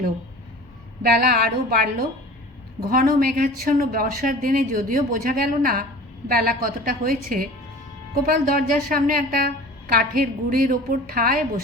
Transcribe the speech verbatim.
বেলা আরও বাড়ল। ঘন মেঘাচ্ছন্ন বর্ষার দিনে যদিও বোঝা গেল না বেলা কতটা হয়েছে। গোপাল দরজার সামনে একটা কাঠের গুঁড়ির ওপর ঠায় বসে